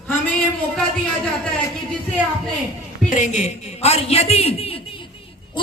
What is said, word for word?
हमें ये मौका दिया जाता है कि जिसे आपने करेंगे, और यदि